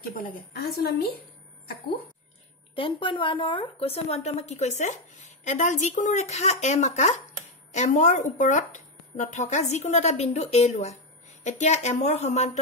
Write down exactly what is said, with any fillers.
কিব লাগে আহাচোন আমি আকু ten point one or question one to আমাক কি কৈছে এডাল যিকোনো ৰেখা m আকা m ৰ ওপৰত নথকা যিকোনো এটা বিন্দু a লোৱা এতিয়া m ৰ সমান্তৰাল